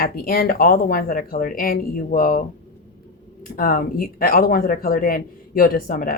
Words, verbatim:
at the end, all the ones that are colored in, you will, um, you, all the ones that are colored in, you'll just sum it up.